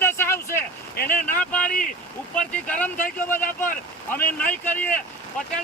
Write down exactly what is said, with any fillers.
દશા આવશે. એને ના પાડી ઉપરથી ગરમ થઈ ગયો બધા પર, અમે નહીં કરીએ. પટેલ